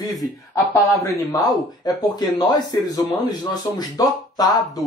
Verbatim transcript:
vive a palavra animal é porque nós, seres humanos, nós somos dotados